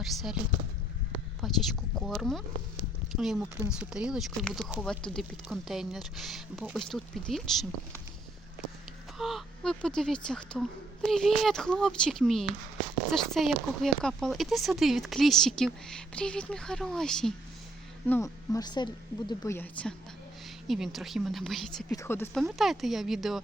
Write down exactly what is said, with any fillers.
Марселю пачечку корму. Я йому принесу тарілочку і буду ховати туди під контейнер. Бо ось тут під іншим. О, ви подивіться хто. Привіт, хлопчик мій. Це ж це, якого я капала. Іди сюди від кліщиків. Привіт, мій хороший. Ну, Марсель буде боятися. І він трохи мене боїться підходити. Пам'ятаєте, я відео